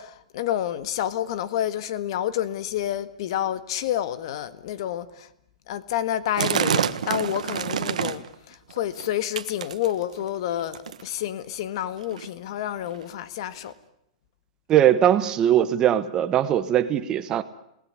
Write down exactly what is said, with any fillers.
那种小偷可能会就是瞄准那些比较 chill 的那种，呃，在那待着的人，但我可能就是那种会随时紧握我所有的行行囊物品，然后让人无法下手。对，当时我是这样子的，当时我是在地铁上，